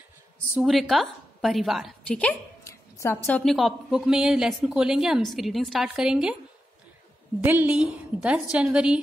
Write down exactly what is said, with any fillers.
सूर्य का परिवार। ठीक है, तो आप सब अपनी कॉपी बुक में ये लेसन खोलेंगे, हम इसकी रीडिंग स्टार्ट करेंगे। दिल्ली, दस जनवरी